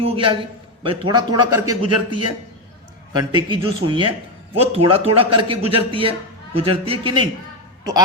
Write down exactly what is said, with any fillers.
होगी आगे भाई, थोड़ा थोड़ा करके गुजरती है। घंटे की जो सुई है वो थोड़ा थोड़ा करके गुजरती है गुजरती है कि नहीं?